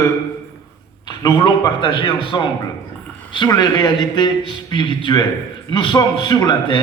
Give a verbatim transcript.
Nous voulons partager ensemble sur les réalités spirituelles. Nous sommes sur la terre.